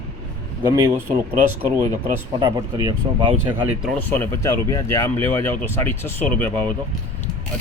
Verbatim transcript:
ગમે એ વસ્તુનું ક્રશ કરવું હોય તો ક્રશ ફટાફટ કરી શકશો. ભાવ છે ખાલી ત્રણસો ને પચાસ રૂપિયા. જે આમ લેવા જાઓ તો સાડી છસો રૂપિયા ભાવ હતો.